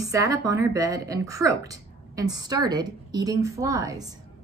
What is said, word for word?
She sat up on her bed and croaked and started eating flies.